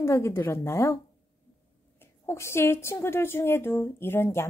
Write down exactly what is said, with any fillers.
생각이 들었나요? 혹시 친구들 중에도 이런 양